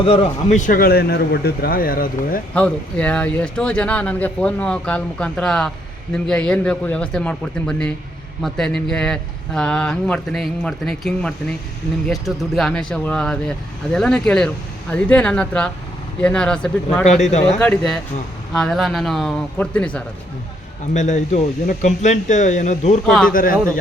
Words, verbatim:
ಆಮಿಷಗಳೇನಾದ್ರು ಒಡ್ಡಿದ್ರಾ ಯಾರಾದ್ರೂ? ಹೌದು, ಎಷ್ಟೋ ಜನ ನನಗೆ ಫೋನ್ ಕಾಲ್ ಮುಖಾಂತರ ನಿಮಗೆ ಏನು ಬೇಕು ವ್ಯವಸ್ಥೆ ಮಾಡಿಕೊಡ್ತೀನಿ ಬನ್ನಿ, ಮತ್ತು ನಿಮಗೆ ಹಂಗೆ ಮಾಡ್ತೀನಿ ಹಿಂಗೆ ಮಾಡ್ತೀನಿ ಕಿಂಗ್ ಮಾಡ್ತೀನಿ, ನಿಮ್ಗೆ ಎಷ್ಟು ದುಡ್ಡಿಗೆ ಆಮಿಷ ಅದೇ ಅದೆಲ್ಲನೂ ಕೇಳಿರು. ಅದಿದೆ ನನ್ನ ಹತ್ರ, ಏನಾರು ಸಬ್ಮಿಟ್ ಮಾಡಿ ರೆಕಾರ್ಡ್ ಇದೆ, ಅವೆಲ್ಲ ನಾನು ಕೊಡ್ತೀನಿ ಸರ್. ಅದು ಆಮೇಲೆ ಇದು ಏನೋ ಕಂಪ್ಲೇಂಟ್ ಏನೋ ದೂರು ಕೊಟ್ಟಿದ್ದಾರೆ.